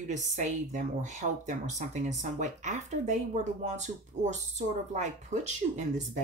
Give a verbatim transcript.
to save them or help them or something in some way after they were the ones who or sort of like put you in this bad